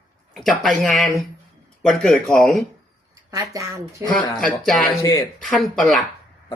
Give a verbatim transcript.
จะไปงานวันเกิดของพระอาจารย์พระอาจารย์ท่านประหลัด